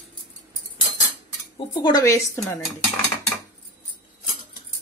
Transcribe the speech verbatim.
ఉప్పు కూడా వేస్తున్నానండి.